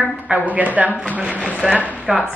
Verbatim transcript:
I will get them one hundred percent. Got